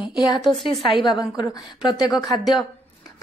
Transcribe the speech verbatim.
ଏହା ତ ଶ୍ରୀ ସାई ବାବାଙ୍କର ପ୍ରତ୍ୟେକ ଖାଦ୍ୟ